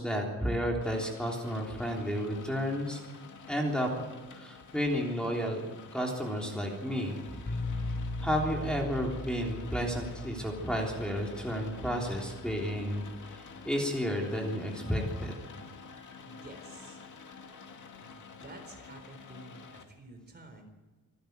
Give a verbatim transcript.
that prioritize customer-friendly returns end up winning loyal customers like me. Have you ever been pleasantly surprised by a return process being easier than you expected? Yes, that's happened to me a few times.